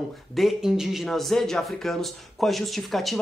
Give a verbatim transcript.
de indígenas e de africanos com a justificativa